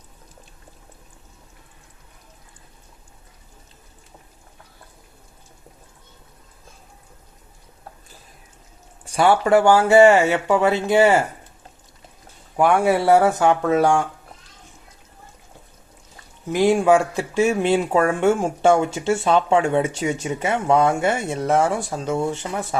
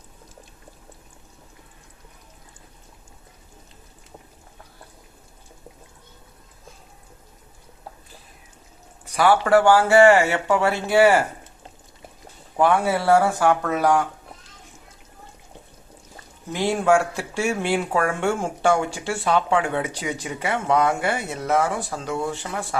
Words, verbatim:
சாப்பிட வாங்க. எப்போ வரீங்க? வாங்க, எல்லாரும் சாப்பிடலாம். மீன் வறுத்துட்டு மீன் குழம்பு முட்டை வச்சுட்டு சாப்பாடு வடித்து வச்சுருக்கேன். வாங்க, எல்லாரும் சந்தோஷமாக சாப்பிட.